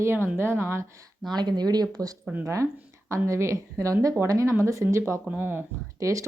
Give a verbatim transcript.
பையன் வந்து நான் நாளைக்கு இந்த வீடியோ போஸ்ட் பண்ணுறேன். அந்த வே இதில் வந்து உடனே நம்ம வந்து செஞ்சு பார்க்கணும், டேஸ்ட்